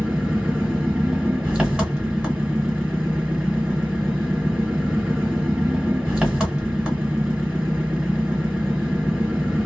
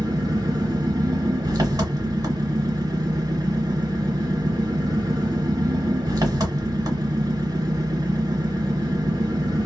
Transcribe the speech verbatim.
(no speech)